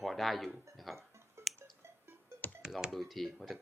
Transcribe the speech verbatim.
พอได้อยู่นะครับลองดูทีว่าจะ